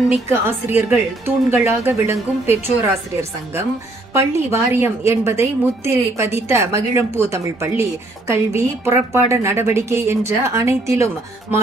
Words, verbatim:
மிக்க ஆசிரியர்கள் தூண்களாக விளங்கும் பெற்றோர் ஆசிரியர் சங்கம், பள்ளி வாரியம் என்பதை முத்திரை பதித்த மகிழம்பூ தமிழ் பள்ளி, கல்வி புறப்பாட நடவடிக்கை என்ற அனைத்திலும்